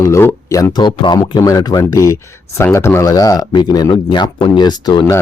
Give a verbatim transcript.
ఎంతో ప్రాముఖ్యమైనటువంటి సంఘటనలుగా మీకు నేను జ్ఞాపకం చేస్తూ ఉన్నాను.